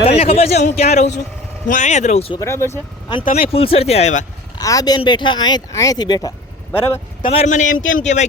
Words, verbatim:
તમને ખબર છે હું ક્યાં રહું છું? હું અહીંયા જ રહું છું, બરાબર છે. અને તમે ફૂલસરથી આવ્યા, આ બેન બેઠા અહીંયા અહીંયાથી બેઠા, બરાબર. તમારે મને એમ કેમ કહેવાય